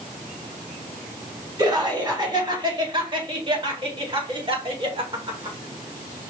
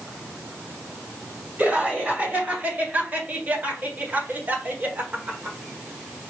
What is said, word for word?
(no speech)